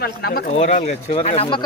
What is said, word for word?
overall గా చివరిగా